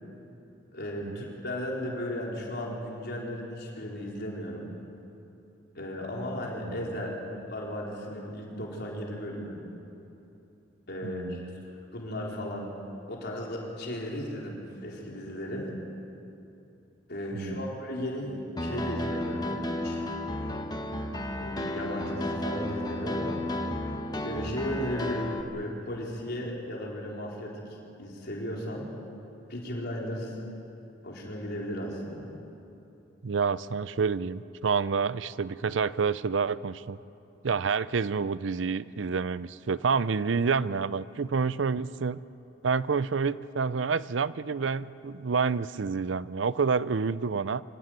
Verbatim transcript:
Ee, Türklerden de böyle hani şu an güncellerin hiçbirini izlemiyorum. Ee, ama hani Ezel, Kurtlar Vadisi'nin ilk doksan yedi bölümü, Hı ee, hı. bunlar falan o tarzda şeyleri izledim, eski dizileri. Ee, şu an Hmm. böyle yeni şey de izlemiyorum hiç. Ee, yabancı dizi falan izlemiyorum ama e, şeyi önerebilirim. Böyle polisiye ya da böyle mafyatik iz seviyorsan Peaky Blinders hoşuna gidebilir aslında. Ya sana şöyle diyeyim. Şu anda işte birkaç arkadaşla daha konuştum. Ya herkes mi bu diziyi izlememi istiyor? Tamam izleyeceğim ya. Bak şu konuşma bitsin. Ben konuşma bittikten sonra açacağım. Peki ben Blinders izleyeceğim. Ya o kadar övüldü bana.